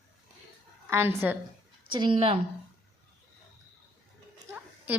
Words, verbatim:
Answer. சரிங்களா?